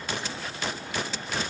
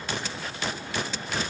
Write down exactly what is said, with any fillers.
(no speech)